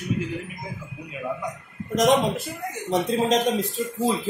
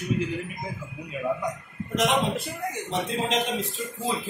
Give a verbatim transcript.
मी काही खपवून घेणार नाही. पण दादा मंत्रिमंडळातला मिस्टर कूल